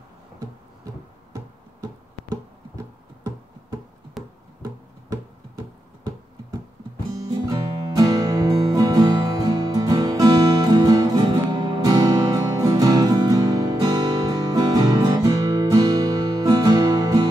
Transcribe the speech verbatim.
(no speech)